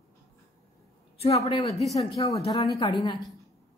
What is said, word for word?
જો આપણે બધી સંખ્યાઓ વધારાની કાઢી નાખી